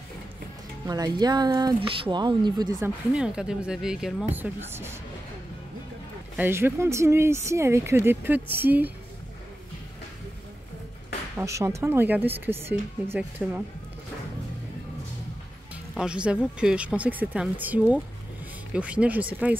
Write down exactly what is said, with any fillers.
Voilà, il y a du choix au niveau des imprimés. Regardez, vous avez également celui-ci. Allez, je vais continuer ici avec des petits... Alors, je suis en train de regarder ce que c'est exactement. Alors, je vous avoue que je pensais que c'était un petit haut. Et au final, je ne sais pas exactement.